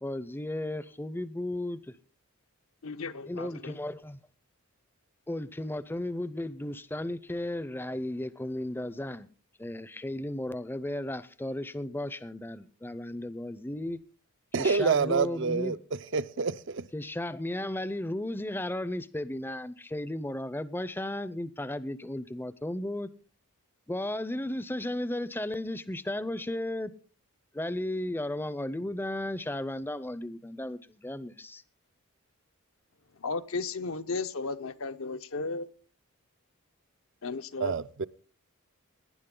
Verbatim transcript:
بازی خوبی بود. این اولتیماتوم اولتیماتومی بود به دوستانی که رأی یکو میندازن که خیلی مراقب رفتارشون باشن در روند بازی که شب, رو می... که شب میان ولی روزی قرار نیست ببینن، خیلی مراقب باشن. این فقط یک اولتیماتوم بود. بازی رو دوست داشتم یه ذره چالنجش بیشتر باشه، ولی یارام هم عالی بودن، شهروندا هم عالی بودن. دمتون گرم. مرسی. آقا کسی مونده صحبت نکرده باشه؟